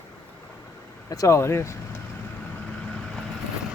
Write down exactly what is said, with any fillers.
That's all it is.